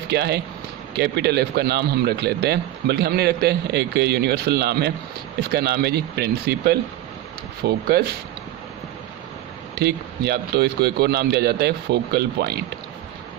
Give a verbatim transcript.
क्या है, capital F का नाम हम रख लेते हैं, बल्कि हम नहीं रखते, एक यूनिवर्सल नाम है, इसका नाम है जी प्रिंसिपल फोकस, ठीक, या तो इसको एक और नाम दिया जाता है फोकल पॉइंट।